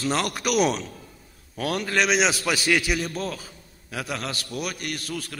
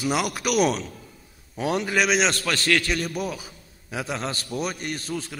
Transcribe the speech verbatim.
знал, кто он. Он для меня Спаситель и Бог. Это Господь Иисус Христос.